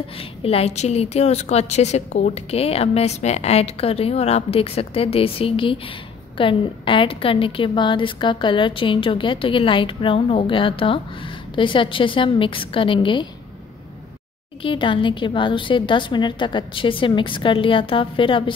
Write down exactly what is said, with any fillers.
इलायची ली थी और उसको अच्छे से कोट के अब मैं इसमें ऐड कर रही हूँ। और आप देख सकते हैं देसी घी ऐड करने के बाद इसका कलर चेंज हो गया, तो ये लाइट ब्राउन हो गया था। तो इसे अच्छे से हम मिक्स करेंगे। घी डालने के बाद उसे दस मिनट तक अच्छे से मिक्स कर लिया था। फिर अब